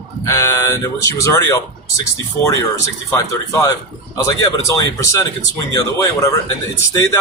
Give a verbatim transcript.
and it was, she was already up sixty forty or sixty-five thirty-five. I was like, yeah, but it's only eight percent. It can swing the other way, whatever. And it stayed that